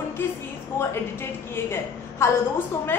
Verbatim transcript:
उनके सीन्स वो एडिटेड किए गए। हेलो दोस्तों, मैं